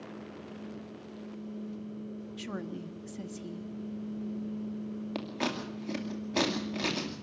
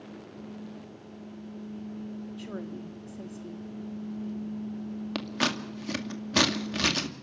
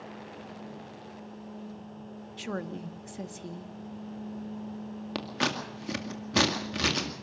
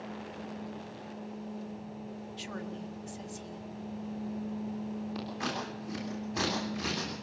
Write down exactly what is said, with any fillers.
"Surely," says he.